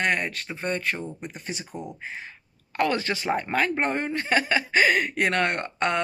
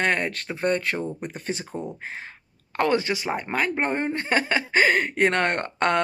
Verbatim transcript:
merge the virtual with the physical. I was just like mind blown, you know. Um,